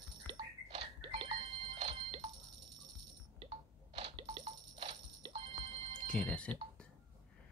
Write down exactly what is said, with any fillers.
Okay, that's it.